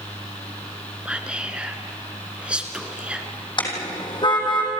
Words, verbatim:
manera de estudiar.